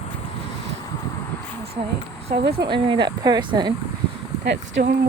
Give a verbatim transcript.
I was like, so I wasn't living with that person. That's doing